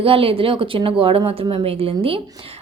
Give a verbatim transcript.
లేదులే, ఒక చిన్న గోడ మాత్రమే మిగిలింది.